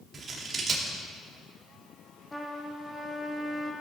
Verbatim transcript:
(no speech)